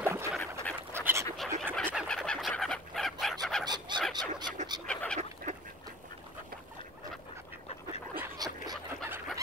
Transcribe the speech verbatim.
(no speech)